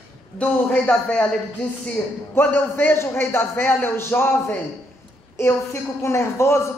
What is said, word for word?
do Rei da Velha. Ele disse, quando eu vejo o Rei da Velha, o jovem, eu fico com nervoso